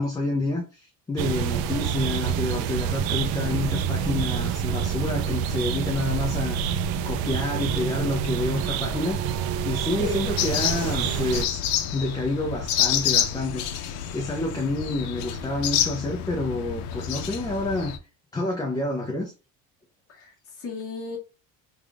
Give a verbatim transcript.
hoy en día de noticias, de organizar periodistas en muchas páginas basura que se dedican nada más a copiar y pegar lo que veo en esta página. Y sí, siento que ha pues decaído bastante, bastante. Es algo que a mí me gustaba mucho hacer, pero pues no sé, ahora todo ha cambiado, ¿no crees? Sí,